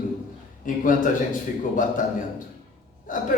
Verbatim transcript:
enquanto a gente ficou batalhando. A